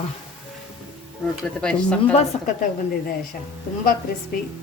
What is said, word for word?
ತುಂಬ ಸಖತ್ತಾಗಿ ಬಂದಿದೆ ಆಯಿಷಾ, ತುಂಬ ಕ್ರಿಸ್ಪಿ,